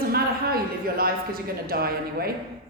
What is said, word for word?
doesn't matter how you live your life because you're going to die anyway.